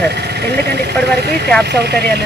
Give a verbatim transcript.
ఎందుకంటే ఇప్పటి వరకు క్యాబ్ సౌకర్యాలు